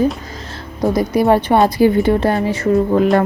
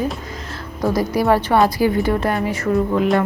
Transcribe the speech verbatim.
তো দেখতেই পাচ্ছ আজকে ভিডিওটা আমি শুরু করলাম